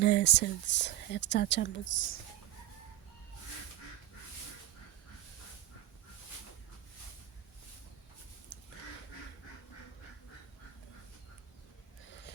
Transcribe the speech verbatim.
essence এক চা চামচ,